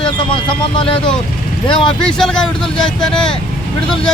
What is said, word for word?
మాకు సంబంధం లేదు. మేము అఫీషియల్గా విడుదల చేస్తేనే విడుదల